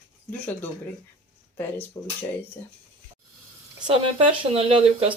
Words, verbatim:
Дуже добрий перець виходить. Саме перше наляли в кастрюлю.